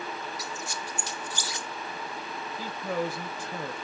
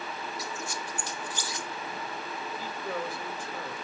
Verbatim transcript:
He throws and turns.